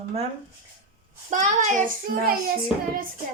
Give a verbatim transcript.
Mamy. Baba, ja szurę jest karetkę.